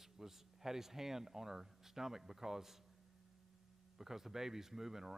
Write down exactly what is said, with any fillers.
was had his hand on her stomach because because the baby's moving around.